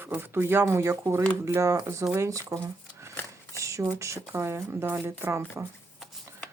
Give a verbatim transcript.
в ту яму, яку рив для Зеленського. Що чекає далі Трампа?